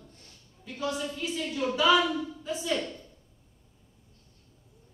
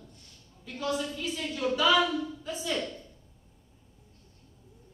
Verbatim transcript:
Because if he said you're done, that's it.